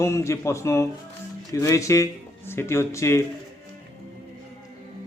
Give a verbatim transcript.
প্রথম যে প্রশ্নটি রয়েছে সেটি হচ্ছে